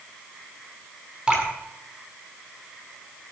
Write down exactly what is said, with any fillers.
(no speech)